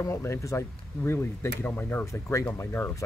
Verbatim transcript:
I won't name because I really, they get on my nerves. They grate on my nerves.